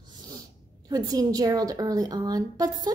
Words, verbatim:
who'd seen Gerald early on, but some